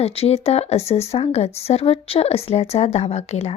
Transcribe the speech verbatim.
रचयिता असं सांगत सर्वोच्च असल्याचा दावा केला.